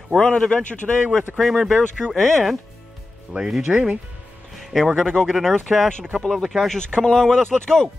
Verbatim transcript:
We're on an adventure today with the Kramer and Bears crew and Lady Jamie. And we're going to go get an earth cache and a couple of the caches. Come along with us. Let's go.